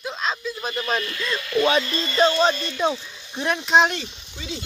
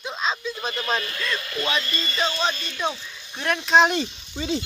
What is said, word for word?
Habis teman-teman. Wadidaw, wadidaw. Keren kali. Widih.